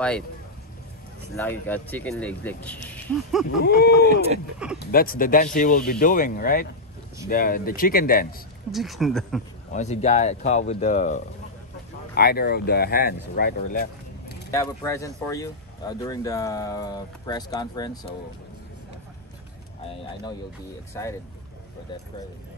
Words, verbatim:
Five. It's like a chicken leg. Like. That's the dance he will be doing, right? The the chicken dance. Chicken dance. Once he got caught with the either of the hands, right or left. I have a present for you uh, during the press conference, so I, I know you'll be excited for that present.